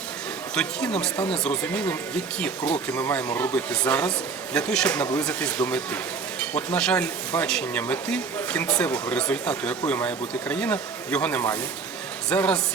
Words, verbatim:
Тоді нам стане зрозуміло, які кроки ми маємо робити зараз для того, щоб наблизитись до мети. От, на жаль, бачення мети, кінцевого результату, якою має бути країна, його немає. Зараз